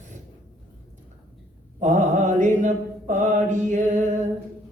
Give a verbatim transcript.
பாலின பாடிய